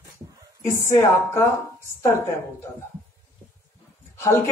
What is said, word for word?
इससे आपका स्तर तय होता था। हल्के